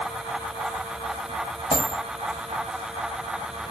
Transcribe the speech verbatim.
(no speech)